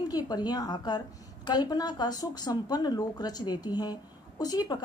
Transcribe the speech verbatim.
की परियां आकर कल्पना का सुख संपन्न लोक रच देती हैं, उसी प्रकार